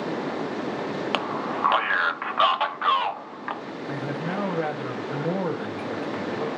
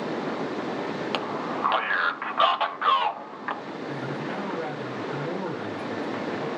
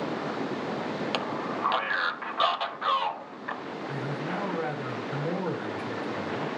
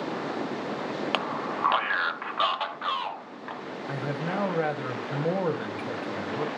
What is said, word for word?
Cleared, stop and go. I have now rather more than